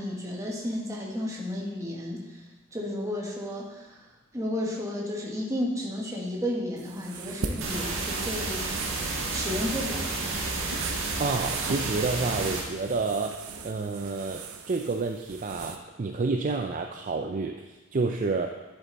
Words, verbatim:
你觉得现在用什么语言？就如果说，如果说就是一定只能选一个语言的话，你觉得什么语言是最使用最广的？啊，其实的话，我觉得，呃，这个问题吧，你可以这样来考虑，就是